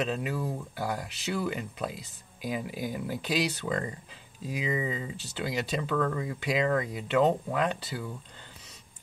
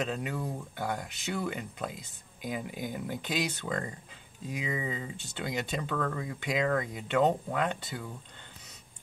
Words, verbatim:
put a new uh, shoe in place. And in the case where you're just doing a temporary repair, or you don't want to